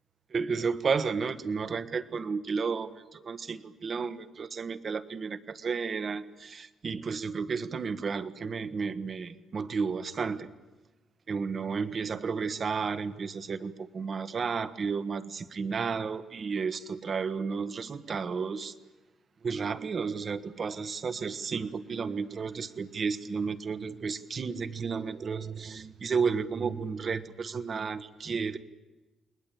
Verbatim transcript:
E- Eso pasa, ¿no? Uno arranca con un kilómetro, con cinco kilómetros, se mete a la primera carrera y pues yo creo que eso también fue algo que me, me, me motivó bastante, que uno empieza a progresar, empieza a ser un poco más rápido, más disciplinado y esto trae unos resultados muy rápidos, o sea, tú pasas a hacer cinco kilómetros, después diez kilómetros, después quince kilómetros y se vuelve como un reto personal y quiere